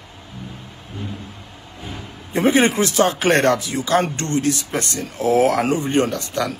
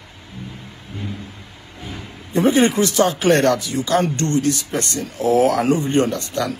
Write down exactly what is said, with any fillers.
You're making it crystal clear that you can't do with this person, or I don't really understand.